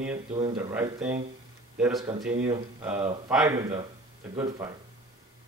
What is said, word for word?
doing the right thing. Let us continue uh, fighting the, the good fight.